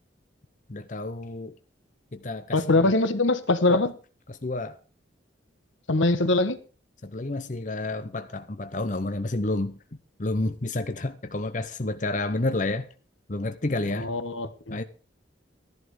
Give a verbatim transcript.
Udah tahu kita Kelas berapa kasih sih Mas itu Mas? Kelas berapa? kelas dua. Sama yang satu lagi? Satu lagi masih ke empat ta- empat tahun lah umurnya, masih belum belum bisa kita komunikasi secara benar lah ya. Belum ngerti kali ya. Oh, Nah,